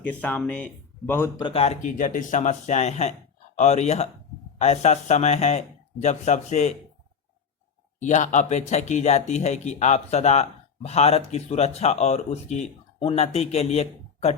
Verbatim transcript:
के सामने बहुत प्रकार की जटिल समस्याएं हैं और यह ऐसा समय है जब सबसे यह अपेक्षा की जाती है कि आप सदा भारत की सुरक्षा और उसकी उन्नति के लिए